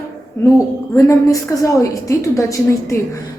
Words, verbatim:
Ну, ви нам не сказали, йти туди чи не йти.